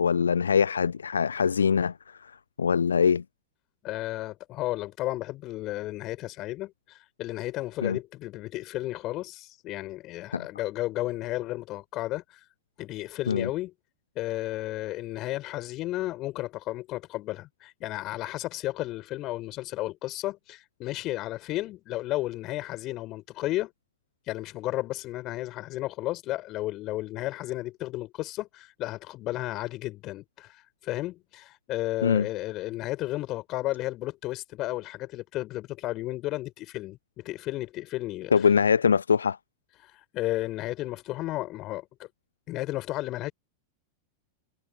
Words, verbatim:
ولا نهاية حد- ح- حزينة ولا ايه؟ أه هقول لك طبعا بحب ال- نهايتها سعيدة. اللي نهايتها مفاجأة دي مم. بت- بت- بتقفلني خالص يعني. جو, جو, جو النهاية الغير متوقع ده بيقفلني مم. قوي. أه النهاية الحزينة ممكن أتق... ممكن أتقبلها، يعني على حسب سياق الفيلم أو المسلسل أو القصة ماشي على فين. لو لو النهاية حزينة ومنطقية، يعني مش مجرد بس انها نهايه حزينه وخلاص، لا، لو لو النهايه الحزينه دي بتخدم القصه، لا هتقبلها عادي جدا. فاهم؟ مم. آه ال- ال- النهايات الغير متوقعه بقى اللي هي البلوت تويست بقى والحاجات اللي بت- بت- بتطلع اليومين دول دي بتقفلني بتقفلني بتقفلني. طب والنهايات المفتوحة؟ آه النهايات المفتوحه، ما هو ما هو ك- النهايات المفتوحه اللي ملهاش